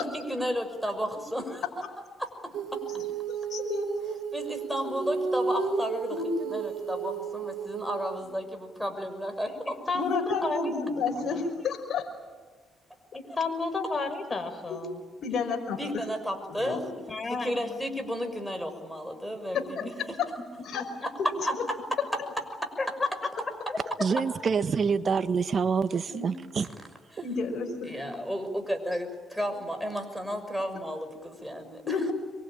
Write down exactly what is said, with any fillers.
İki günel o kitabı oxusun. Biz İstanbul'da o kitabı aktarırdık. İki günel o kitabı oxusun ve sizin aranızdaki bu problemler hallolsun. İstanbul'da var mıydı axı? Bir dənə tapdıq. Bir dənə tapdıq. Fikirləşdik ki, bunu Günel oxumalıdır. Женская солидарность halaldır sizə. Ya, o, o kadar travma, emosyonel travma alıb qız yani.